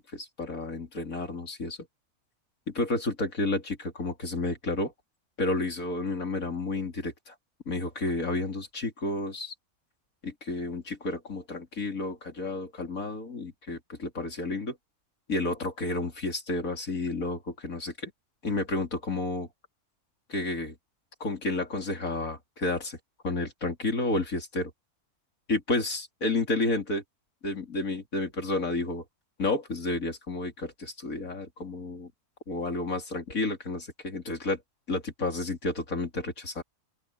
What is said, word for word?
pues para entrenarnos y eso. Y pues resulta que la chica como que se me declaró, pero lo hizo en una manera muy indirecta. Me dijo que habían dos chicos y que un chico era como tranquilo, callado, calmado y que pues le parecía lindo. Y el otro que era un fiestero así, loco, que no sé qué. Y me preguntó como que con quién le aconsejaba quedarse, con el tranquilo o el fiestero. Y pues el inteligente de, de mí, de mi persona, dijo, no, pues deberías como dedicarte a estudiar, como, como algo más tranquilo, que no sé qué. Entonces la, la tipa se sintió totalmente rechazada.